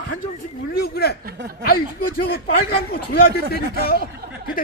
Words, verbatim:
한 점씩 물려 그래. 아 이거 저거 빨간 거 줘야 된다니까. 근데